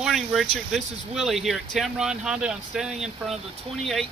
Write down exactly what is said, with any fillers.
Morning, Richard. This is Willie here at Tameron Honda. I'm standing in front of the twenty eighteen